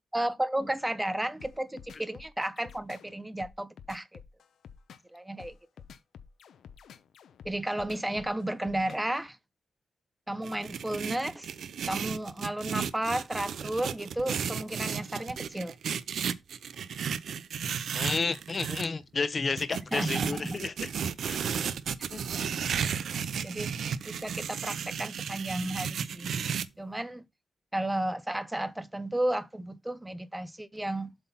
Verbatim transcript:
Eee, penuh kesadaran kita cuci piringnya nggak akan sampai piringnya jatuh pecah gitu, istilahnya kayak gitu. Jadi kalau misalnya kamu berkendara, kamu mindfulness, kamu ngalun napas teratur gitu, kemungkinan nyasarnya kecil. Hmm, hmm, hmm. Ya sih, ya sih Kak, bener sih itu. Jadi bisa kita praktekkan sepanjang hari sih. Cuman kalau saat-saat tertentu aku butuh meditasi yang